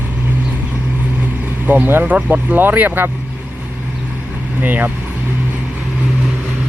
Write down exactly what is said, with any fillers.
ก็เหมือนรถบดล้อเรียบครับนี่ครับ